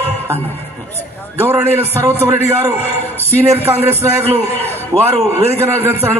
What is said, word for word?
గౌరవనీయులు సర్వోత్తమ రెడ్డి గారు సీనియర్ కాంగ్రెస్ నాయకులు వారు వేదిక